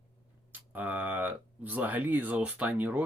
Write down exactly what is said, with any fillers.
взагалі за останні роки